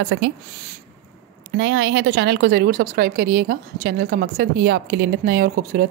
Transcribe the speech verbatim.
सकें। नए आए हैं तो चैनल को ज़रूर सब्सक्राइब करिएगा। चैनल का मकसद ही आपके लिए नित नए और खूबसूरत